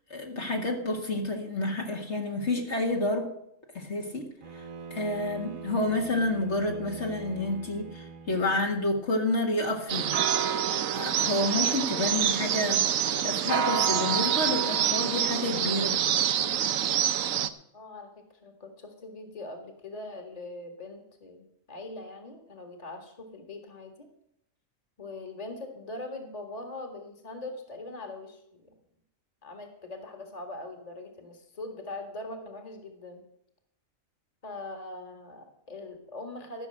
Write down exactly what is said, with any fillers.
بحاجات بسيطة، يعني ما ح- يعني مفيش أي ضرب أساسي. آم، هو مثلا مجرد مثلا إن انتي يبقى عنده كورنر يقف فيه. هو ممكن تبان حاجة تافهة، بس بالنسبة للأطفال دي حاجة كبيرة. اه، على فكرة كنت شفت فيديو قبل كده لبنت عيلة، يعني كانوا بيتعشوا في البيت عادي، والبنت ضربت باباها بالساندوتش تقريبا على وشه يعني. عملت بجد حاجة صعبة قوي لدرجة ان الصوت بتاع الضربة كان وحش جدا. فالأم خدت